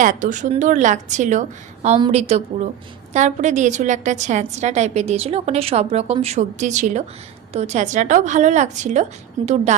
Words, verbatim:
এত সুন্দর লাগছিল, অমৃত পুরো। তারপরে দিয়েছিল একটা ছ্যাঁচড়া টাইপের দিয়েছিল, ওখানে সব রকম সবজি ছিল, তো ছ্যাঁচড়াটাও ভালো লাগছিল, কিন্তু